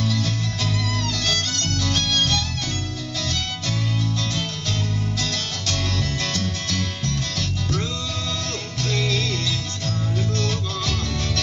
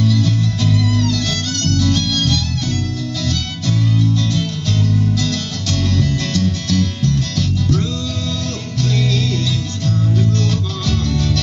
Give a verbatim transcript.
(no speech)